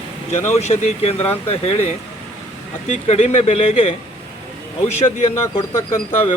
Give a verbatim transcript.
ಜನೌಷಧಿ ಕೇಂದ್ರ ಅಂತ ಹೇಳಿ ಅತಿ ಕಡಿಮೆ ಬೆಲೆಗೆ ಔಷಧಿಯನ್ನು ಕೊಡ್ತಕ್ಕಂಥ